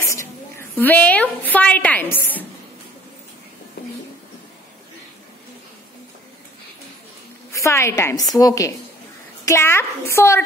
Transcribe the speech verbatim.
Next, wave five times. Five times. Okay. Clap four